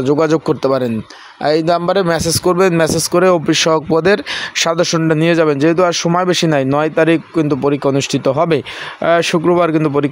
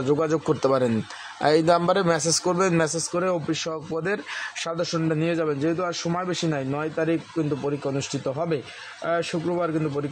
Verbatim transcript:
যোগাযোগ করতে পারেন। এই নাম্বারে মেসেজ করবেন, মেসেজ করে অফিস সহক পদের সাজেশনটা নিয়ে যাবেন। যেহেতু আর সময় বেশি নাই, নয় তারিখ কিন্তু পরীক্ষা অনুষ্ঠিত হবে, শুক্রবার কিন্তু পরীক্ষা